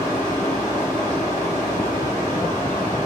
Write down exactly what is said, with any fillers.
(no speech)